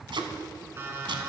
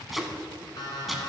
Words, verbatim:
(no speech)